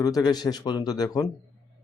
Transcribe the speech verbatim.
শুরু থেকে শেষ পর্যন্ত দেখুন।